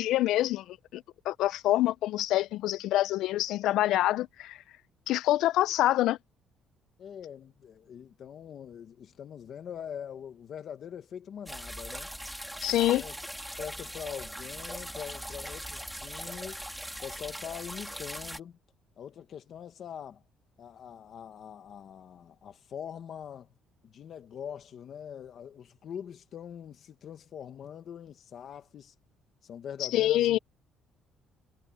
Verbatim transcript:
mesmo, a forma como os técnicos aqui brasileiros têm trabalhado, que ficou ultrapassado, né? É, então, estamos vendo é, o verdadeiro efeito manada, né? Sim. Peça para alguém, para outro time, o pessoal está imitando. A outra questão é essa, a, a, a, a forma de negócio, né? Os clubes estão se transformando em S A Fs, são verdadeiros... Sim.